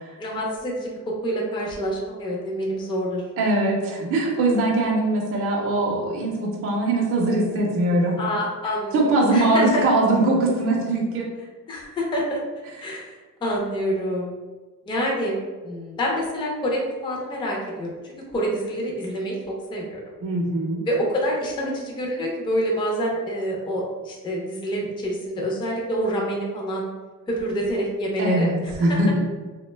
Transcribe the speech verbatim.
Rahatsız edici bir kokuyla karşılaşmak, evet, eminim zordur. Evet. O yüzden kendimi mesela o Hint mutfağına henüz hazır hissetmiyorum. A, Çok anladım. fazla maruz kaldım kokusuna çünkü. Anlıyorum. Yani, ımm, ben mesela Kore mutfağını merak ediyorum. Çünkü Kore dizileri izlemeyi çok seviyorum Hı hı. ve o kadar iştah açıcı görünüyor ki böyle bazen, eee, o, işte, dizilerin içerisinde özellikle o rameni falan höpürdeterek yemeleri. Evet.